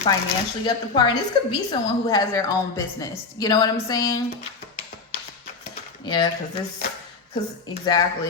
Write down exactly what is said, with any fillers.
financially up to par. And this could be someone who has their own business. You know what I'm saying? Yeah, because this, because exactly.